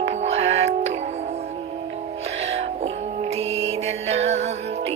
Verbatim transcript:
buhaton, um di na lang